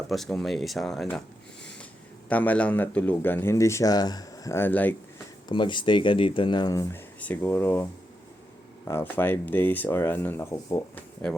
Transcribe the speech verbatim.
Tapos kung may isang anak, tama lang natulugan. Hindi siya uh, like kung mag-stay ka dito ng siguro uh, five days or ano, ako po. Ewan